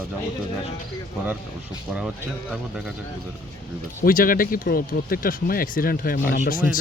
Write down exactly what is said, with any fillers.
যাবতীয় যা করার সব করা হচ্ছে, তারপর দেখা যাক ওদের। ওই জায়গাটা কি প্রত্যেকটা সময় অ্যাক্সিডেন্ট হয়? মানে আমরা শুনছি